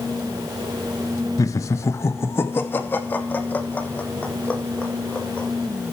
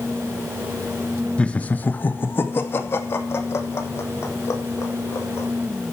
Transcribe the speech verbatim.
(no speech)